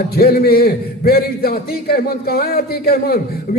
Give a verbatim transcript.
Jail में bearish Atiq Ahmad कहाँ है? अतीक अहमद